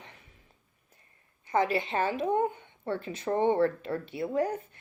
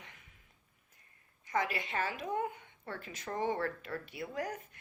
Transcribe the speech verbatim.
how to handle or control or, or deal with.